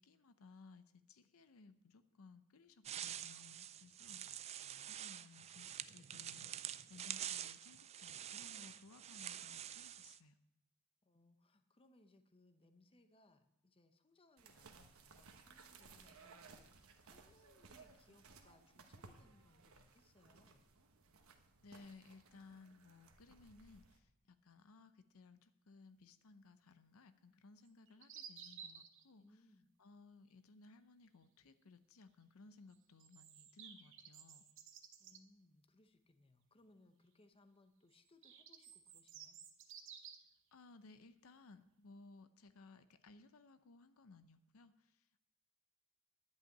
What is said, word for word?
끼마다 이제 찌개를 무조건 끓이셨거든요. 그래서 최근에는 김치찌개, 된장찌개, 청국장 이런 거 돌아가면서 끓였었어요. 어 그러면 이제 그 냄새가 이제 성장하게 되면 음식이 되면서 할머니의 기억과 좀 친구되는 방법이 어땠어요? 네. 일단 뭐 끓이면은 약간 '아 그때랑 쪼끔 비슷한가 다른가?' 약간 그런 생각을 하게 되는 것 같고 음. '어 예전에 할머니가 어떻게 끓였지?' 약간 그런 생각도 많이 드는 것 같아요. 음 그럴 수 있겠네요. 그러면은 그렇게 해서 한번 또 시도도 해 보시고 그러시나요? 아 네. 일단 뭐 제가 이렇게 알려 달라고 한 건 아니었고요.